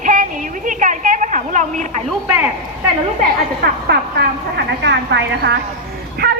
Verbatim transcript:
แค่นี้วิธีการแก้ปัญหาพวกเรามีหลายรูปแบบแต่ละรูปแบบอาจจะปรับตามสถานการณ์ไปนะคะ